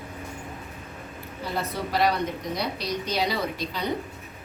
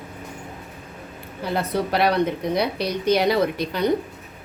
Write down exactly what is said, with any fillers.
நல்லா சூப்பராக வந்திருக்குங்க. ஹெல்த்தியான ஒரு டிஃபன்.